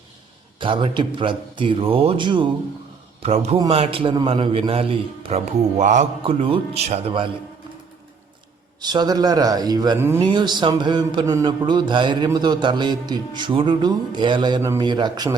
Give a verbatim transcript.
కాబట్టి ప్రతిరోజు ప్రభు మాటలను మనం వినాలి, ప్రభు వాక్కులు చదవాలి. సోదరులారా, ఇవన్నీ సంభవింపనున్నప్పుడు ధైర్యముతో తల ఎత్తి చూడుడు, ఏలైన మీ రక్షణ